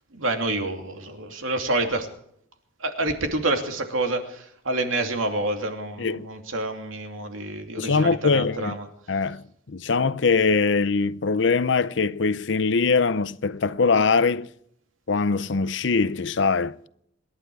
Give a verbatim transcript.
Beh, è noioso, è la solita, ha ha ripetuto la stessa cosa all'ennesima volta, non, Sì. non c'era un minimo di, di Diciamo originalità nella che, trama. eh, diciamo che il problema è che quei film lì erano spettacolari quando sono usciti, sai.